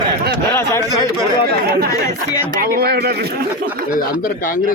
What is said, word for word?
అందరు కాంగ్రెస్